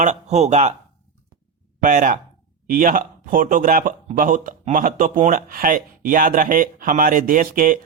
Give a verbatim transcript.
होगा। पैरा, यह फोटोग्राफ बहुत महत्वपूर्ण है। याद रहे, हमारे देश के